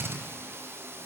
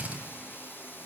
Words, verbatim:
(no speech)